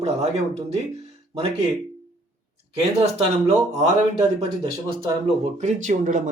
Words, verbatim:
కూడా అలాగే ఉంటుంది. మనకి కేంద్ర స్థానంలో ఆరవింటి అధిపతి దశమ స్థానంలో వక్రించి ఉండడం